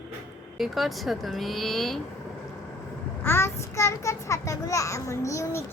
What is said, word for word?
কি করছো তুমি? আজকালকার ছাতাগুলো এমন ইউনিক